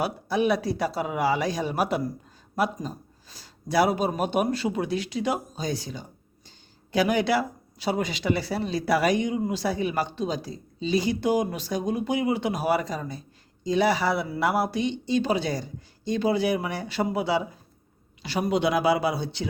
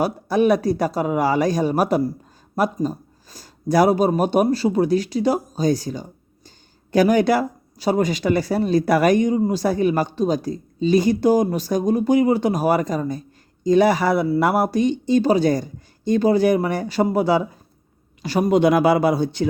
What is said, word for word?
আল্লাতি তাকাররা আলাইহাল মাতন মাতন, যার উপর মতন সুপ্রতিষ্ঠিত হয়েছিল। কেন এটা সর্বশেষটা লেখছেন লিতাগাইয়ুর নুসাকিল মাকতুবাতি, লিখিত নুসখাগুলো পরিবর্তন হওয়ার কারণে, ইলা হাদান নামাতি, এই পর্যায়ের এই পর্যায়ের মানে সম্পদার সম্বোধনা বারবার হচ্ছিল